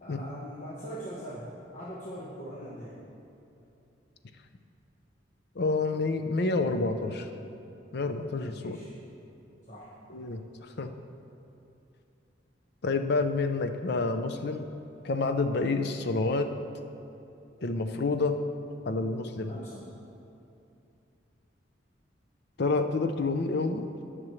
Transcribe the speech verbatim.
مم. ما تسألك سؤال سهل ده. عدد سور القرآن قد إيه؟ اه مي- مية وأربعتاشر. مية وأربعتاشر سورة. صح. مم. طيب بقى بما إنك بقى مسلم، كم عدد باقي الصلوات المفروضة على المسلم؟ خمسة. ترى تقدر تقولهم لي أهو؟